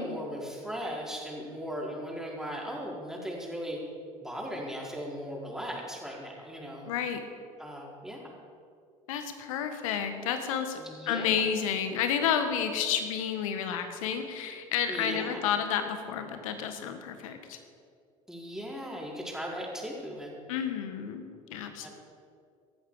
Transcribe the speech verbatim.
more refreshed and more, you're wondering why, oh, nothing's really bothering me. I feel more relaxed right now, you know? Right. Uh, yeah. That's perfect. That sounds Yeah. amazing. I think that would be extremely relaxing. And I never Yeah. thought of that before, but that does sound perfect. Yeah, you could try that too. And Mhm. Abs